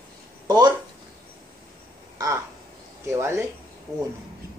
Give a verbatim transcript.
por A, que vale uno.